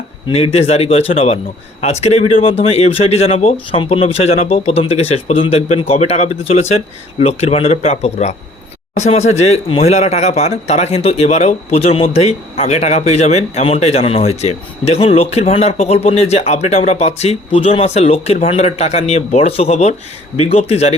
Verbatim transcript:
নির্দেশ জারি করেছে নবান্ন। আজকের এই ভিডিওর মাধ্যমে এই বিষয়টি জানাবো, সম্পূর্ণ বিষয় জানাবো। প্রথম থেকে শেষ পর্যন্ত দেখবেন কবে টাকা পেতে চলেছেন লক্ষ্মীর ভাণ্ডারের প্রাপকরা। মাসে মাসে যে মহিলারা টাকা পান তারা কিন্তু এবারেও পুজোর মধ্যেই আগে টাকা পেয়ে যাবেন, এমনটাই জানানো হয়েছে। দেখুন, লক্ষ্মীর ভাণ্ডার প্রকল্প নিয়ে যে আপডেট আমরা পাচ্ছি, পুজোর মাসে লক্ষ্মীর ভাণ্ডারের টাকা নিয়ে বড় সুখবর। বিজ্ঞপ্তি জারি